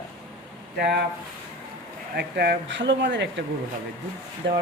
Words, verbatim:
এটা একটা ভালো মানের একটা গরু হবে, দুধ দেওয়ার